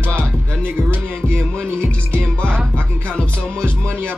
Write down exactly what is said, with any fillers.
by. That nigga really ain't getting money, he just getting by. I can count up so much money, I